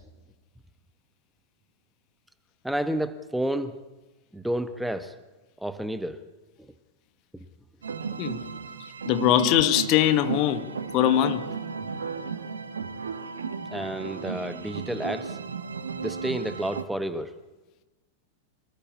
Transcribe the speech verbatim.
And I think the phone don't crash often either. Hmm. The brochures stay in a home for a month. And the digital ads, they stay in the cloud forever.